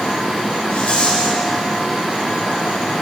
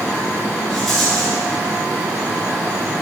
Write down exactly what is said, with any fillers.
(no speech)